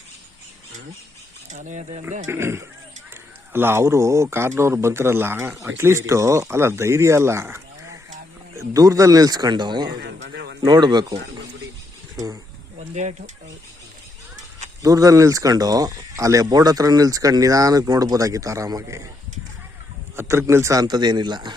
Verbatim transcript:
ಅಲ್ಲ ಅವರು ಕಾರ್ನವ್ರು ಬಂತಾರಲ್ಲ, ಅಟ್ಲೀಸ್ಟ್ ಅಲ್ಲ ಧೈರ್ಯ ಅಲ್ಲ, ದೂರದಲ್ಲಿ ನಿಲ್ಸ್ಕೊಂಡು ನೋಡ್ಬೇಕು. ದೂರದಲ್ಲಿ ನಿಲ್ಸ್ಕೊಂಡು ಅಲ್ಲಿ ಬೋರ್ಡ್ ಹತ್ರ ನಿಲ್ಸ್ಕೊಂಡು ನಿಧಾನಕ್ಕೆ ನೋಡ್ಬೋದಾಗಿತ್ತು ಆರಾಮಾಗಿ. ಹತ್ರಕ್ಕೆ ನಿಲ್ಸೋ ಅಂಥದ್ದು ಏನಿಲ್ಲ.